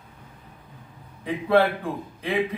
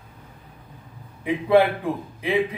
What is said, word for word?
equal to A